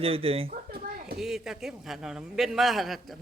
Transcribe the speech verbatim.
જેવી તેવી એ તો કેમ ખાવાનું બેન બહાર